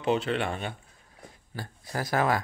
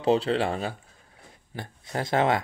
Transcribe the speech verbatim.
po sửa lợn rồi nè, sao sao à